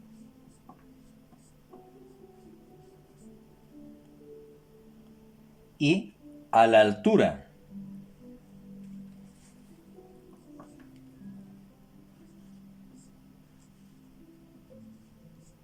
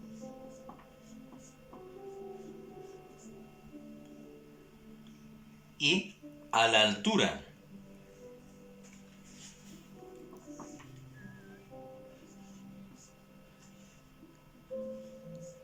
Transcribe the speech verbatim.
Y a la altura.